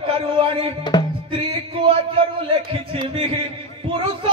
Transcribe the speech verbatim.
करुआनी स्त्री को आचरू लेखिछि पुरुष